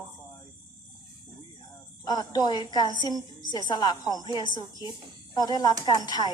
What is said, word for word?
โดยการสิ้นเสียสละของพระเยซูคริสต์เราได้รับการไถ่